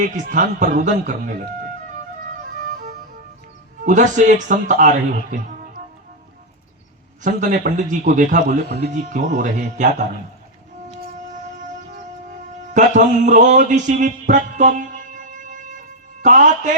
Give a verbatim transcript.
एक स्थान पर रुदन करने लगते। उधर से एक संत आ रहे होते हैं। संत ने पंडित जी को देखा, बोले पंडित जी क्यों रो रहे हैं, क्या कारण? कथम रोदिषि विप्रत्वम काते